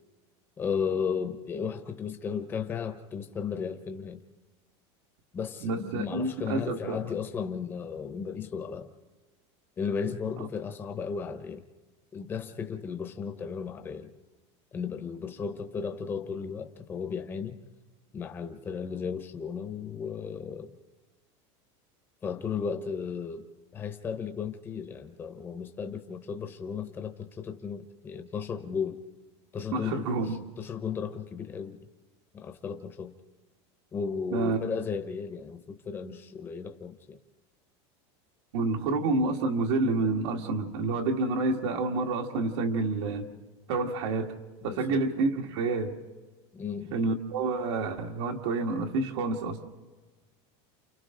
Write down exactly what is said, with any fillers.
آه يعني واحد كنت مس... كان كان فعلا كنت مستني ريال في النهاية. بس بس ما اعرفش كان هيعرف للاسف يعدي اصلا من آه، من باريس ولا لا. لان باريس برضه فرقة صعبة قوي على الريال. نفس فكرة اللي برشلونة بتعمله مع الريال. ان بر- برشلونة بت- فرقة بتضغط طول الوقت فهو بيعاني مع الفرقة اللي زي برشلونة و... فطول الوقت آه، هيستقبل اجوان كتير يعني. فهو مستقبل في ماتشات برشلونة في ثلاث ماتشات اتنين- يعني اتناشر جول. اتناشر اتناشر جول. جول. اتناشر جول ده رقم كبير قوي يعني في ثلاث ماتشات. وفرقة آه، زي الريال يعني المفروض فرقة مش قليلة خالص يعني. وان خروجهم اصلا مذل من ارسنال، اللي هو ديكلان رايس ده اول مره اصلا يسجل آه، فاول في حياته، فسجل بالظبط. اتنين في الريال. مم. اللي هو اللي هو انتوا ايه، ما فيش خالص اصلا.